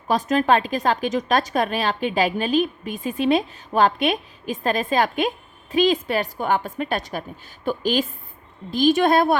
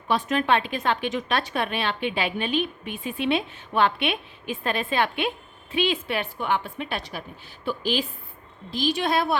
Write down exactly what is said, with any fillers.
Constituent particles आपके जो touch कर रहे हैं आपके डायगनली बीसीसी में, वो आपके इस तरह से आपके थ्री स्पेयर्स को आपस में टच कर रहे हैं। तो ए डी जो है वो